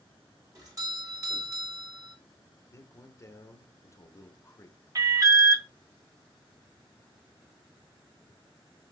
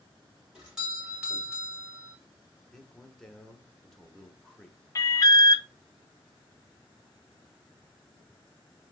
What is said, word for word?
It went down into a little creek.